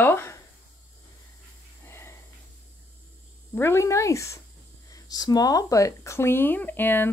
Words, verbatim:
Really nice. Small but clean and